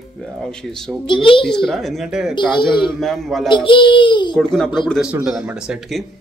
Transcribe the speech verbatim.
She so తీసుకురా, ఎందుకంటే Kajal ma'am వాళ్ళ కొడుకుని అప్పుడప్పుడు తెస్తుంటది అనమాట సెట్ కి.